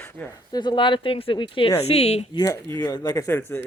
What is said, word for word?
Yeah. There's a lot of things that we can't yeah, see. Yeah, you, you, like I said, it's a,